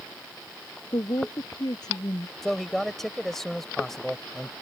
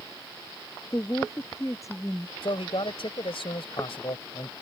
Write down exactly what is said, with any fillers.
The verification. So he got a ticket as soon as possible, and